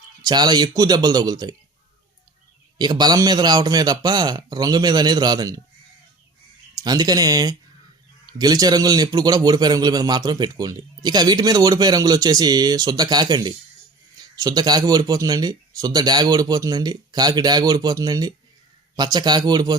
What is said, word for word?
చాలా ఎక్కువ దెబ్బలు తగులుతాయి. ఇక బలం మీద రావటమే తప్ప రంగు మీద అనేది రాదండి. అందుకనే గెలిచే రంగులను ఎప్పుడు కూడా ఓడిపోయే రంగుల మీద మాత్రం పెట్టుకోండి. ఇక వీటి మీద ఓడిపోయే రంగులు వచ్చేసి శుద్ధ కాకండి. శుద్ధ కాకి ఓడిపోతుందండి, శుద్ధ డాగ ఓడిపోతుందండి, కాకి డాగ ఓడిపోతుందండి, పచ్చ కాకి ఓడిపోతుంది.